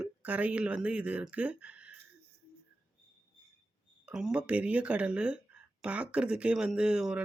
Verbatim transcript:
கரையில் வந்து இது இருக்குது. ரொம்ப பெரிய கடல், பார்க்குறதுக்கே வந்து ஒரு